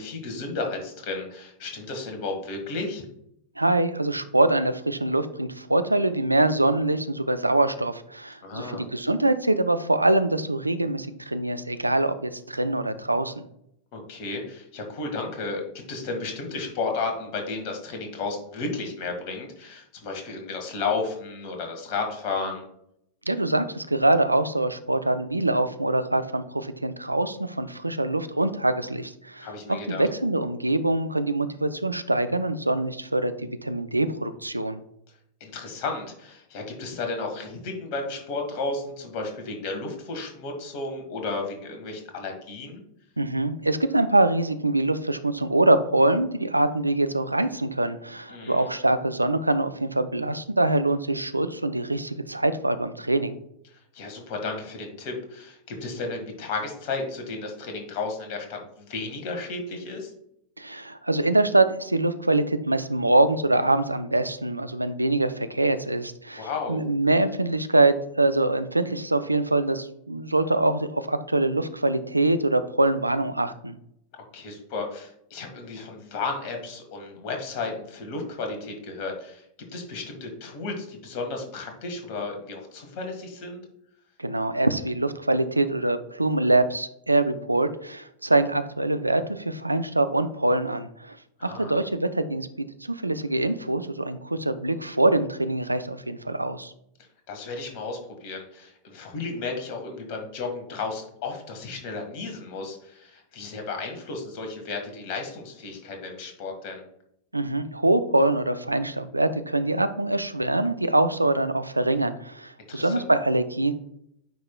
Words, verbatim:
viel gesünder als drin. Stimmt das denn überhaupt wirklich? Hi, also Sport an der frischen Luft bringt Vorteile wie mehr Sonnenlicht und sogar Sauerstoff. Also für die Ah, Gesundheit zählt aber vor allem, dass du regelmäßig trainierst, egal ob jetzt drin oder draußen. okay. Ja, cool, danke. Gibt es denn bestimmte Sportarten, bei denen das Training draußen wirklich mehr bringt? Zum Beispiel irgendwie das Laufen oder das Radfahren? Ja, du sagst es, gerade Ausdauersportarten wie Laufen oder Radfahren profitieren draußen von frischer Luft und Tageslicht. Habe ich mir Auch die gedacht. wechselnde Umgebung können die Motivation steigern und Sonnenlicht fördert die Vitamin D-Produktion. Interessant. Ja, gibt es da denn auch Risiken beim Sport draußen, zum Beispiel wegen der Luftverschmutzung oder wegen irgendwelchen Allergien? Mhm. Es gibt ein paar Risiken wie Luftverschmutzung oder Pollen, die die Atemwege jetzt auch reizen können. Aber Mhm. auch starke Sonne kann auf jeden Fall belasten, daher lohnt sich Schutz und die richtige Zeitwahl beim Training. Ja, super, danke für den Tipp. Gibt es denn irgendwie Tageszeiten, zu denen das Training draußen in der Stadt weniger schädlich ist? Also in der Stadt ist die Luftqualität meist morgens oder abends am besten, also wenn weniger Verkehr jetzt ist. Wow. M- Mehr Empfindlichkeit, also empfindlich ist auf jeden Fall, das sollte auch auf aktuelle Luftqualität oder Pollenwarnung achten. Okay, super. Ich habe irgendwie von Warn-Apps und Webseiten für Luftqualität gehört. Gibt es bestimmte Tools, die besonders praktisch oder irgendwie auch zuverlässig sind? Genau, Apps wie Luftqualität oder Plume Labs Air Report zeigen aktuelle Werte für Feinstaub und Pollen an. Auch der Ah, Deutsche Wetterdienst bietet zuverlässige Infos, also ein kurzer Blick vor dem Training reicht auf jeden Fall aus. das werde ich mal ausprobieren. Im Frühling merke ich auch irgendwie beim Joggen draußen oft, dass ich schneller niesen muss. Wie sehr beeinflussen solche Werte die Leistungsfähigkeit beim Sport denn? Mhm. Hohe Pollen- oder Feinstaubwerte können die Atmung erschweren und die Ausdauer dann auch verringern. Besonders Interessant. bei Allergien.